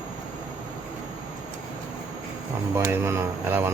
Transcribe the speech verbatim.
అబ్బా ఇది మనం ఎలా